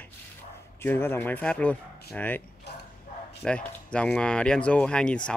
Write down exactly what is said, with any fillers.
chuyên có dòng máy phát luôn. Đấy. Đây, dòng Denso hai nghìn sáu trăm